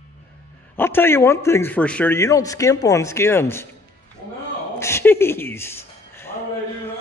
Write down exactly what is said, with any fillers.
I'll tell you one thing's for sure. You don't skimp on skins. Well, no. Jeez. Why would I do that?